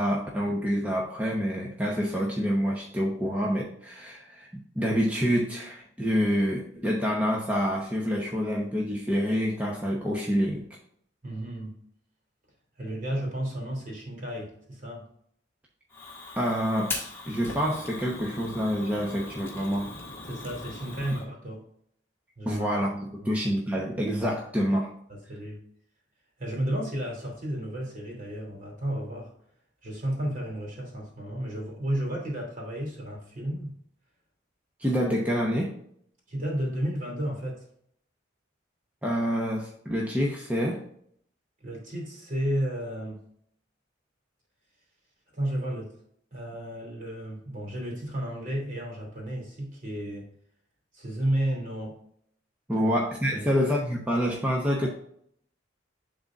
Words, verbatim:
un ou deux ans après, mais quand c'est sorti, même moi j'étais au courant, mais d'habitude, je- j'ai tendance à suivre les choses un peu différées quand ça au feeling. Mhm. Le gars, je pense son nom c'est Shinkai, c'est ça? Euh, je pense que c'est quelque chose là déjà effectivement. C'est ça, c'est Shinkai Makoto. Je sais pas Voilà, Makoto Shinkai, exactement. si c'est lui. Euh, Je me demande s'il a sorti de nouvelles séries d'ailleurs. On va attendre, on va voir. Je suis en train de faire une recherche en ce moment, mais je vois, oui, je vois qu'il a travaillé sur un film Qui date de quelle année? qui date de deux mille vingt-deux en fait. Euh, le titre c'est Le titre c'est... euh, Attends, je vais voir le... euh, le... Bon, j'ai le titre en anglais et en japonais ici qui est Suzume no Ouais, c'est c'est de Tomoe. ça que je parlais. Je pensais que